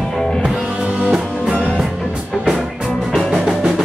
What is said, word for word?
(no speech)